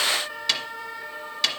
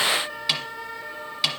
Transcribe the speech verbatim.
(no speech)